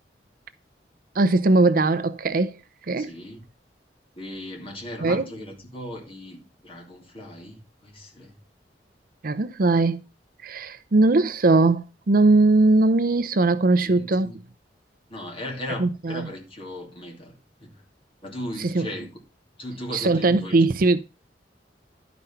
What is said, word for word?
Ah, System of a Down, ok. Sì. Sì. E- ma c'era un Ok. altro che era tipo i Dragonfly, può essere? Dragonfly. Non lo so, non, non mi suona Non ti- conosciuto. No, era, era- era Dragonfly. parecchio metal. Ma tu, Sì, sì, cioè, tu, tu ci cosa sono intendi con... tantissimi.